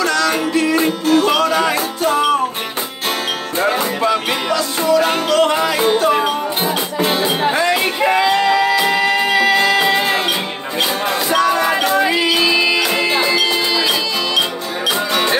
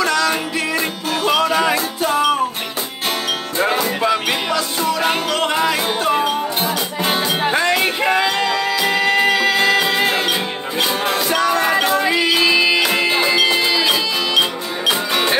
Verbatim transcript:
Orang diriku orang itu terlupa pipa seorang doa itu. Hey hey, salah doi.